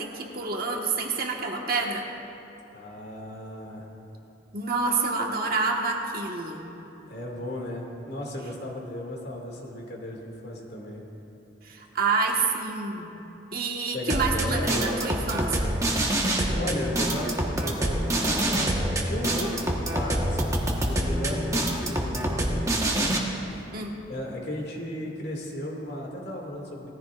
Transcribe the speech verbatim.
tem que ir pulando sem ser naquela pedra. Ah. Nossa, eu adorava aquilo. É bom, né? Nossa, eu gostava, de, eu gostava dessas brincadeiras de infância também. Ai, sim. E o que mais tu lembra da tua infância? Olha, eu hum. É que a gente cresceu, até estava falando sobre